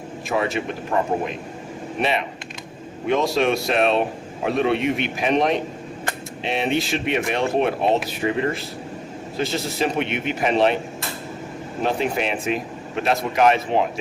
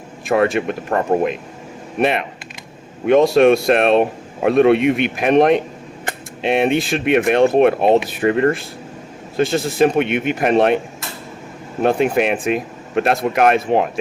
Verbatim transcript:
charge it with the proper weight. Now, we also sell our little U V pen light, and these should be available at all distributors. So it's just a simple U V pen light, nothing fancy, but that's what guys want.